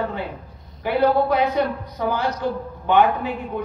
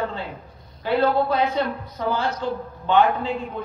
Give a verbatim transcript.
कर रहे हैं। कई लोगों को ऐसे समाज को बांटने की कोशिश